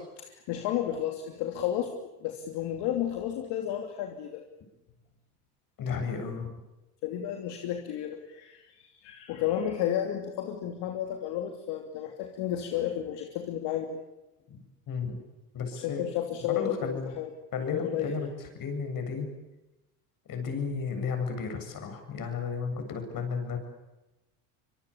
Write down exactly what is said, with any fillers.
مش فن ما بيخلصش، انت بتخلصه بس بمجرد ما تخلصه تلاقي ظهر لك حاجه جديده. ده حقيقة. فدي بقى المشكله الكبيره. وكمان متهيألي انت فتره الامتحان بتاعتك قربت، فانت محتاج تنجز شويه في البروجكتات اللي معاك دي، مم. بس عشان انت مش هتعرف تشتغل برضه غير في خل... الامتحان خلينا ولا خلينا ايه. متفقين إن دي دي نعمة كبيرة الصراحة. يعني أنا دايما كنت بتمنى إن